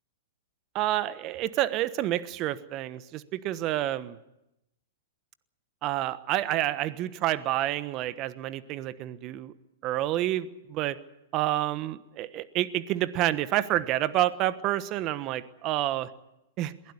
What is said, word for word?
Uh, it's a it's a mixture of things just because, um uh, I I I do try buying, like, as many things I can do early, but, um, it it it can depend. If I forget about that person, I'm like, "Oh."